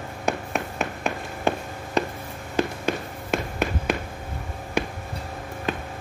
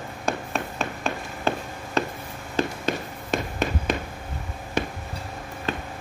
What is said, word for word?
(no speech)